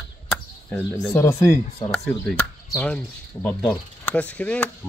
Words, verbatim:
الصراصير الصراصير دي عندي وبدر بس كده.